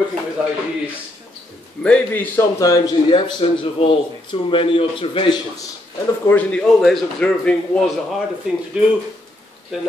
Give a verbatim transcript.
Working with ideas, maybe sometimes in the absence of all too many observations. And of course in the old days observing was a harder thing to do than